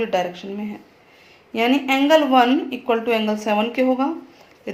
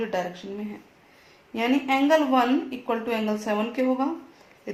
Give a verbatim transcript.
Direction में है, यानी angle one equal to angle seven के होगा।